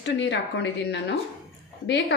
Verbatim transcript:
ಇಷ್ಟು ನೀರು ಹಾಕ್ಕೊಂಡಿದ್ದೀನಿ ನಾನು. ಬೇಕಾ